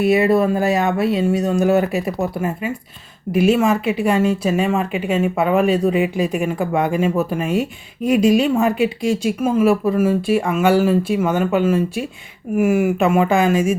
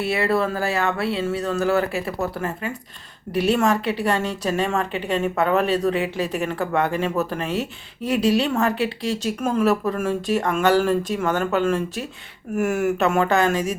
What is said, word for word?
ఏడు వందల యాభై ఎనిమిది వందల వరకు అయితే పోతున్నాయి ఫ్రెండ్స్. ఢిల్లీ మార్కెట్ కానీ చెన్నై మార్కెట్ కానీ పర్వాలేదు, రేట్లు అయితే కనుక బాగానే పోతున్నాయి. ఈ ఢిల్లీ మార్కెట్కి చిక్మంగళూరు నుంచి, అంగల్ నుంచి, మదనపల్లి నుంచి టమోటా అనేది